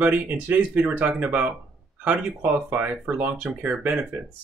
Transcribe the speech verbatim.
Everybody, in today's video we're talking about how do you qualify for long-term care benefits.